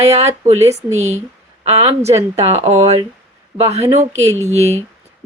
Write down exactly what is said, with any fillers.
यातायात पुलिस ने आम जनता और वाहनों के लिए